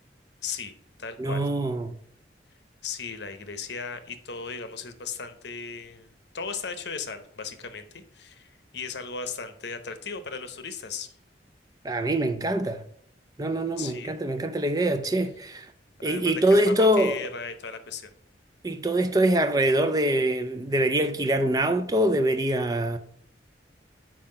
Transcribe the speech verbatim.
Sí, tal cual. No, Sí, la iglesia y todo, digamos, es bastante... Todo está hecho de sal, básicamente, y es algo bastante atractivo para los turistas. a mí me encanta. No, no, no, me Sí, encanta, me encanta la idea, che. Y, además y de que todo es bajo esto, tierra y toda la cuestión. y todo esto es alrededor de, ¿debería alquilar un auto? ¿Debería...?